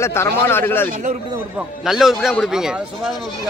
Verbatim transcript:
தரமான ஆடுகளா இருக்கு. நல்ல உருப்படி தான் கொடுப்போம். நல்ல உருப்படி தான் கொடுப்பீங்க.